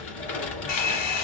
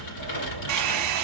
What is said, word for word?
(no speech)